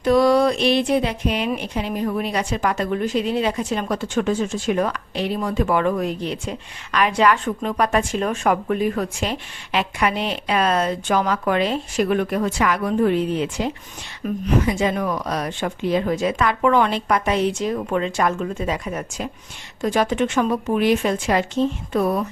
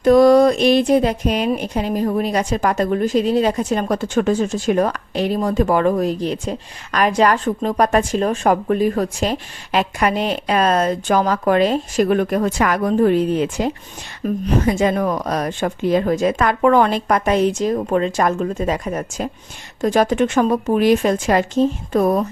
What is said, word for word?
তো এই যে দেখেন এখানে মেহগনি গাছের পাতাগুলো সেদিনই দেখাচ্ছিলাম কত ছোট ছোট ছিল, এরই মধ্যে বড় হয়ে গিয়েছে। আর যা শুকনো পাতা ছিল সবগুলি হচ্ছে একখানে জমা করে সেগুলোকে হচ্ছে আগুন ধরিয়ে দিয়েছে যেন সব ক্লিয়ার হয়ে যায়। তারপরও অনেক পাতা এই যে উপরের চালগুলোতে দেখা যাচ্ছে, তো যতটুকু সম্ভব পুড়িয়ে ফেলছে আর কি। তো